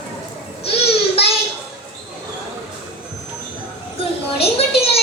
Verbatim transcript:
Good morning, good